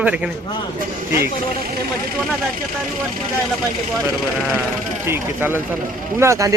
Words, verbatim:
बरोबर की नाही? ठीक बरोबर. हा ठीक आहे, चालेल चालेल. पुन्हा कांदे